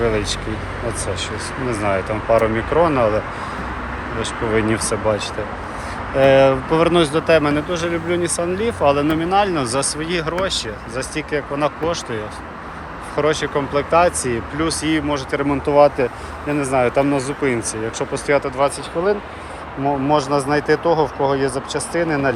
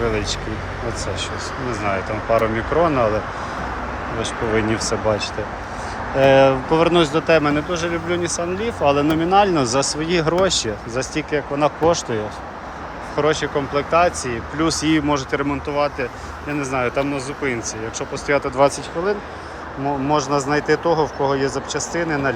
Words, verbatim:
Величкий, оце щось, не знаю, там пару мікрон, але ви ж повинні все бачити. Е, повернусь до теми, не дуже люблю Nissan Leaf, але номінально за свої гроші, за стільки як вона коштує, в хорошій комплектації, плюс її можуть ремонтувати, я не знаю, там на зупинці. Якщо постояти двадцять хвилин, можна знайти того, в кого є запчастини на